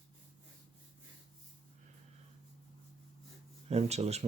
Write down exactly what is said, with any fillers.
Hem çalışma